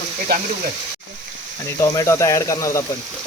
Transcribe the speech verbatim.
आणि टोमॅटो आता ऍड करणार आपण.